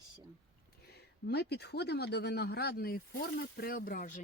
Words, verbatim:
Ми підходимо до виноградної форми преображення.